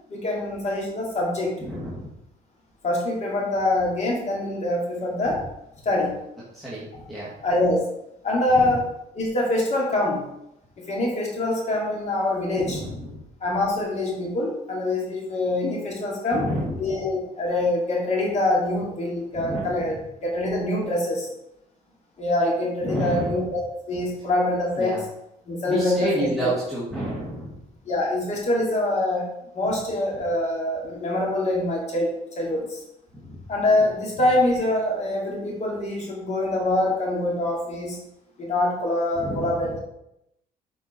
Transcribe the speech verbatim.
we can suggest the subject. First we prefer the games, then we'll uh, prefer the study. Study. Yeah. Ah, yes. And uh, is the festival come? If any festivals come in our village, I'm also a village people, and if if, uh, any festivals come, we uh, get ready the new, we'll uh, collect- get ready the new dresses. Yeah, I get ready the new dresses, we collaborate with the friends, Yeah. we Which celebrate the state it festival. belongs to? Yeah, this festival is uh, most uh, uh, memorable in my child childhoods. And uh, this time is uh, every people we should go in the work and go in the office. We not colla- collaborate